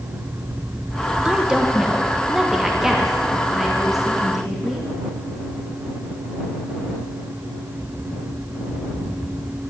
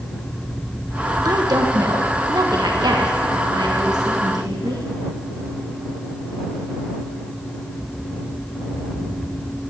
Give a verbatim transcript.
I don't know. Nothing, I guess. I listened intently.